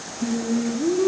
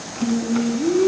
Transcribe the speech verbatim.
Mm-hmm.